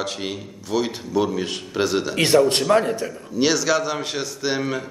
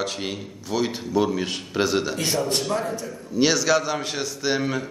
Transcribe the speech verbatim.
Wójt, burmistrz, prezydent. I za utrzymanie tego. Nie zgadzam się z tym.